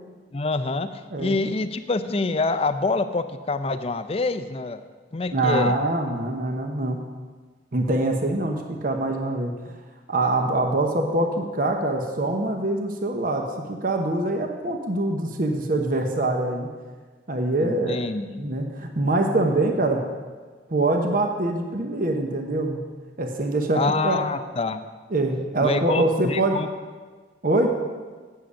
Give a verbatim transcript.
Aham. É. E, e, tipo assim, a, a bola pode quicar mais de uma vez, né? Como é que é? Não, não, não, não, não. Não tem essa aí não, de quicar mais de uma vez. A, a bola só pode quicar, cara, só uma vez do seu lado. Se quicar duas, aí é ponto do, do, seu, do seu adversário aí. Aí é, Entendi. né? Mas também, cara, pode bater de primeira, entendeu? É sem deixar quicar. Ah, tá. É, Não ela, é igual, você não é pode. igual, Oi?